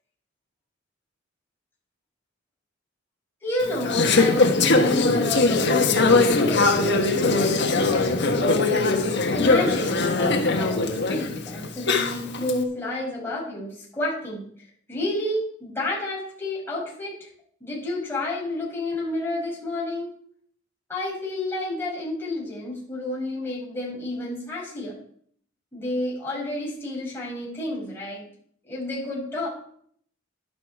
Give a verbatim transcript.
我是就就他想我去看我Who flies above you, squawking. Really? That outfit outfit? Did you try looking in a mirror this morning? I feel like that intelligence would only make them even sassier. They already steal shiny things, right? If they could talk.